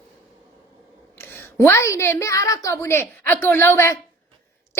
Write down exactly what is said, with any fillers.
Why ne me arato bune ako lobe